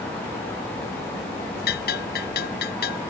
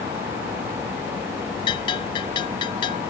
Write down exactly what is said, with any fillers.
(no speech)